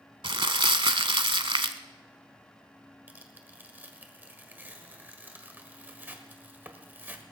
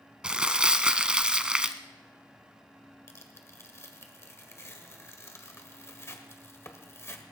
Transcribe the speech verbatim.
(no speech)